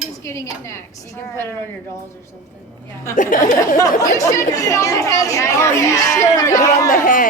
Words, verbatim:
Who's getting it next? You can put it on your dolls or something. Yeah. You should put it on the head. Yeah, oh, you should put it on the head.